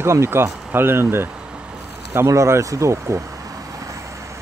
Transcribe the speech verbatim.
어떡합니까? 달래는데 나몰라라 할 수도 없고.